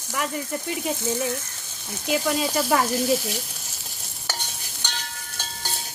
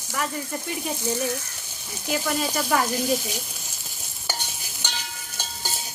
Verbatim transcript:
बाजरीचं पीठ घेतलेलं आहे आणि ते पण याच्यात भाजून घेते.